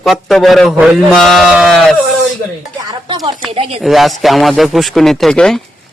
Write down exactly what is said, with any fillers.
কত বড় হইল মাছ আজকে আমাদের পুষ্কুনি থেকে